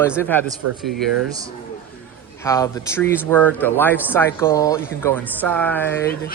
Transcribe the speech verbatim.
They've had this for a few years. How the trees work, the life cycle. You can go inside.